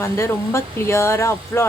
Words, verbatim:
வந்து ரொம்ப கிளியராக அவ்வளோ